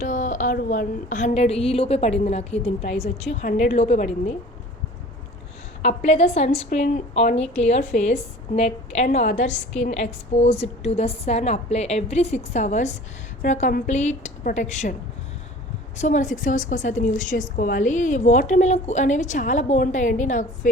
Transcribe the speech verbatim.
Are one hundred ఈ లోపే పడింది నాకు దీని ప్రైస్ వచ్చి హండ్రెడ్ లోపే పడింది. Apply the sunscreen on a clear face, neck and other skin exposed to the sun. Apply every six hours for a complete protection. So మన six అవర్స్కి ఒకసారి యూస్ చేసుకోవాలి. వాటర్ మెలన్ అనేవి చాలా బాగుంటాయండి. నాకు